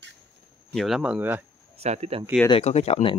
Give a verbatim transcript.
Nhiều lắm mọi người ơi. Xa tích đằng kia đây có cái chậu này